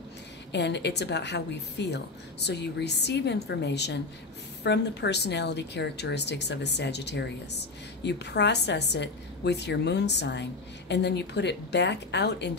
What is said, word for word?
And it's about how we feel. So you receive information from the personality characteristics of a Sagittarius. You process it with your moon sign, and then you put it back out into